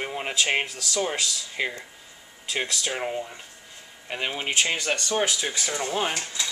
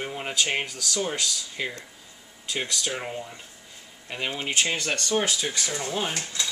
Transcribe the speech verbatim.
We want to change the source here to external one. And then when you change that source to external one,